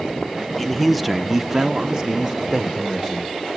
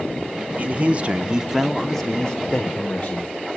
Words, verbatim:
In his turn he fell on his knees, begging mercy.